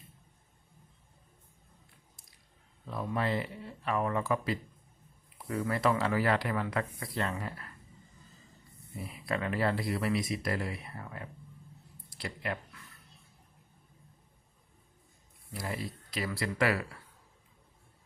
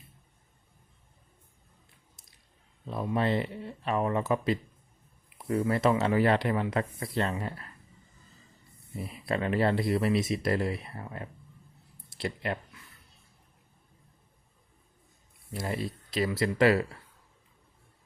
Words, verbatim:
เราไม่เอาแล้วก็ปิดคือไม่ต้องอนุญาตให้มันทักสักอย่างฮะนี่การอนุญาตคือไม่มีสิทธิ์ได้เลยเอาแอป get app มีอะไรอีกเกมเซ็นเตอร์